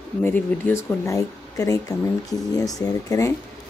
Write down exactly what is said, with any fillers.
मेरी वीडियोस को लाइक करें, कमेंट कीजिए, शेयर करें।